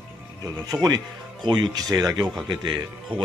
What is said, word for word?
そこにこういう規制だけをかけて保護